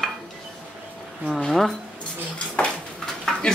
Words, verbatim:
हाँ